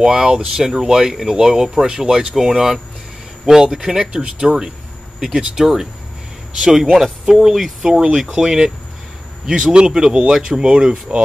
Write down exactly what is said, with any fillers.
while, the sender light and the low pressure light's going on. Well, the connector's dirty. It gets dirty. So you want to thoroughly, thoroughly clean it. Use a little bit of electromotive uh,